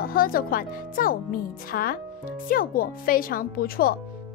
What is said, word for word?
喝这款糙米茶，效果非常不错。